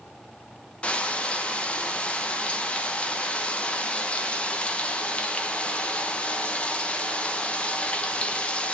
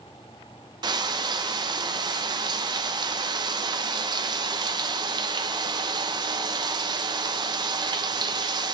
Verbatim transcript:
(no speech)